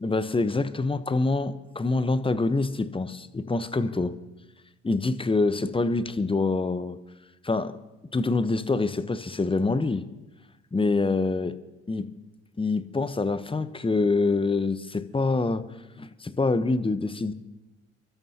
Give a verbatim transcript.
Bah, c'est exactement comment, comment l'antagoniste il pense. Il pense comme toi. Il dit que c'est pas lui qui doit. Enfin, tout au long de l'histoire, il sait pas si c'est vraiment lui. Mais euh, il, il pense à la fin que c'est pas, c'est pas à lui de décider.